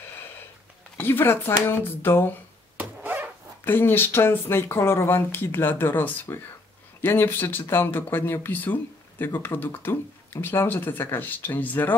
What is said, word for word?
I wracając do tej nieszczęsnej kolorowanki dla dorosłych. Ja nie przeczytałam dokładnie opisu tego produktu. Myślałam, że to jest jakaś część zero.